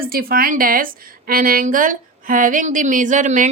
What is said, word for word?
is defined as an angle having the measurement